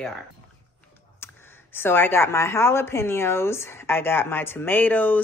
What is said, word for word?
they are. So I got my jalapenos, I got my tomatoes,